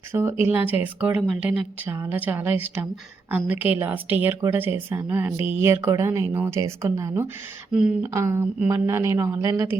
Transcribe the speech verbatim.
So, ఇలా చేసుకోవడం అంటే నాకు చాలా చాలా ఇష్టం. అందుకే లాస్ట్ ఇయర్ కూడా చేశాను. అండ్ ఈ ఇయర్ కూడా నేను చేసుకున్నాను. హ్మ్. ఆహ్, మొన్న నేను ఆన్‌లైన్‌లో తీ